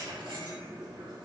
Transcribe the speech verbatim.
(no speech)